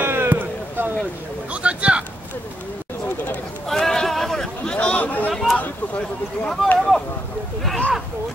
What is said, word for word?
No tacia!